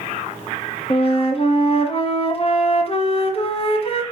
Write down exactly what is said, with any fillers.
(no speech)